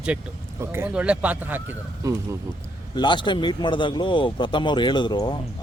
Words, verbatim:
Jet ಒಂದು ಒಳ್ಳೆ ಪಾತ್ರ ಹಾಕಿದ್ದಾರೆ. ಲಾಸ್ಟ್ ಟೈಮ್ ಮೀಟ್ ಮಾಡಿದಾಗಲೂ ಪ್ರಥಮ್ ಅವ್ರು ಹೇಳಿದ್ರು